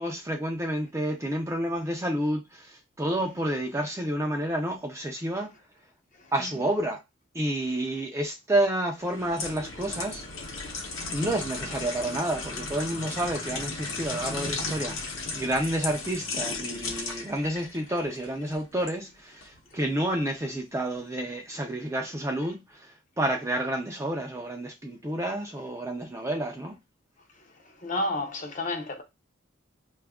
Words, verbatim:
frecuentemente, tienen problemas de salud, todo por dedicarse de una manera no obsesiva a su obra. Y esta forma de hacer las cosas no es necesaria para nada, porque todo el mundo sabe que han existido a lo largo de la historia grandes artistas y grandes escritores y grandes autores que no han necesitado de sacrificar su salud para crear grandes obras o grandes pinturas o grandes novelas, ¿no? No, absolutamente.